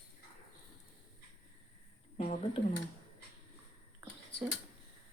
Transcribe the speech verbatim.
മുളക് ഇട്ടിക്കണോ കുറച്ച്